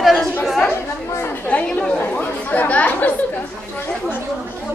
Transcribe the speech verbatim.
Да,